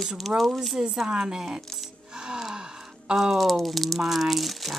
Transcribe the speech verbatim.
roses on it. Oh my God.